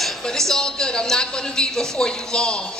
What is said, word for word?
But it's all good. I'm not going to be before you long.